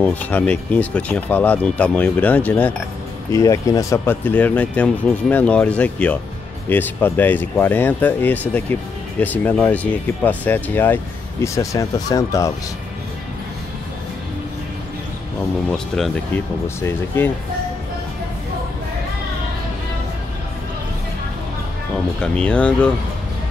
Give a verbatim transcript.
Os ramequins que eu tinha falado, um tamanho grande, né? E aqui nessa prateleira nós temos uns menores aqui, ó. Esse para dez reais e quarenta centavos, esse daqui, esse menorzinho aqui para sete reais e sessenta centavos. Vamos mostrando aqui para vocês aqui. Vamos caminhando.